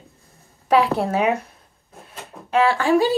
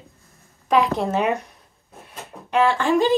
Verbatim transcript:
back in there. And I'm going